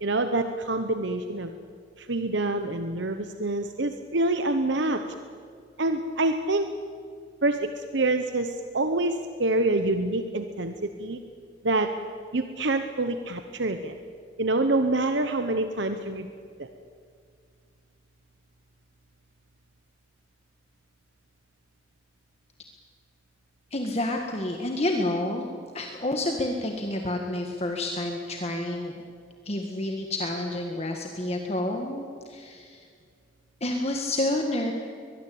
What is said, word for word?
You know, that combination of freedom and nervousness is really unmatched. And I think first experiences always carry a unique intensity that you can't fully capture again. You know, no matter how many times you repeat them. Exactly. And you know, I've also been thinking about my first time trying a really challenging recipe at home. It was so nerve